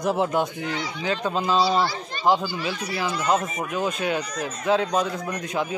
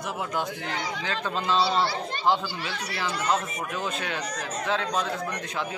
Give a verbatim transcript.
जबरदस्त जी नेक तमन्ना हाफिज मिल चुकी हैं, हाफिज पुरजोश है। ज़ाहिर बात है इस बंदे की शादी